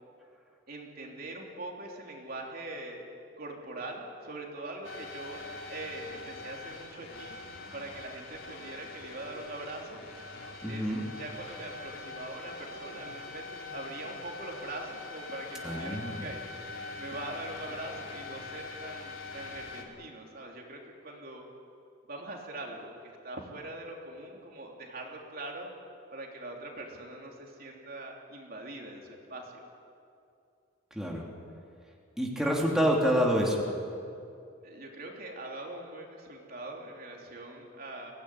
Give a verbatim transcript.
entender un poco ese lenguaje corporal, sobre todo algo que yo, eh, empecé a hacer mucho aquí, para que la gente entendiera que le iba a dar un abrazo, es Ujú. ya cuando me aproximaba a una persona, algunas veces abría un poco los brazos como para que entendieran, okey, Ah. me va a dar un abrazo y no ser tan tan repentino, ¿sabes? Yo creo que cuando vamos a hacer algo que está fuera de lo común, como dejarlo claro para que la otra persona no se sienta invadida en su espacio. Claro. ¿Y qué resultado te ha dado eso? Eh, yo creo que ha dado un buen resultado en relación a